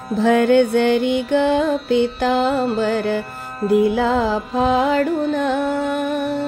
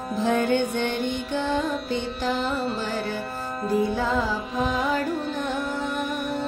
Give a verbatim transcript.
भरजरी ग पितांबर दिला फाडून